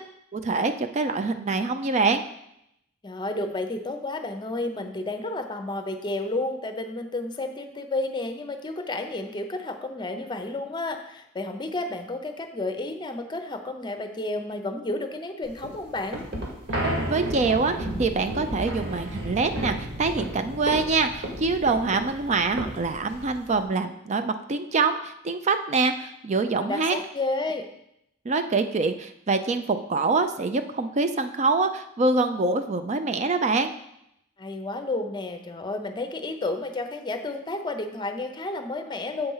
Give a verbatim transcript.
cụ thể cho cái loại hình này không vậy bạn? Trời ơi, được vậy thì tốt quá bạn ơi. Mình thì đang rất là tò mò về chèo luôn, tại vì mình từng xem trên ti vi nè, nhưng mà chưa có trải nghiệm kiểu kết hợp công nghệ như vậy luôn á. Vậy không biết các bạn có cái cách gợi ý nào mà kết hợp công nghệ và chèo mà vẫn giữ được cái nét truyền thống không bạn? Với chèo á, thì bạn có thể dùng màn hình led nè, tái hiện cảnh quê nha, chiếu đồ họa minh họa hoặc là âm thanh vòm làm nổi bật tiếng trống, tiếng phách nè, giữa giọng Đặc hát, sắc ghê. nói kể chuyện và trang phục cổ á, sẽ giúp không khí sân khấu á, vừa gần gũi vừa mới mẻ đó bạn. Hay quá luôn nè, trời ơi, mình thấy cái ý tưởng mà cho khán giả tương tác qua điện thoại nghe khá là mới mẻ luôn.